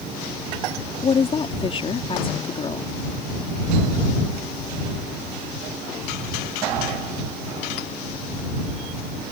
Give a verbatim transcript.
"What is that, Fisher?" asked the girl.